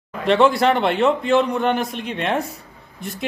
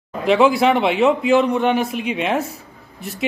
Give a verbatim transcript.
देखो किसान भाइयों, प्योर मुर्रा नस्ल की भैंस जिसके